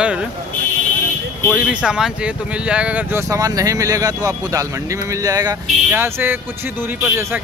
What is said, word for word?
अगर कोई भी सामान चाहिए तो मिल जाएगा। अगर जो सामान नहीं मिलेगा तो आपको दाल मंडी में मिल जाएगा। यहाँ से कुछ ही दूरी पर जैसा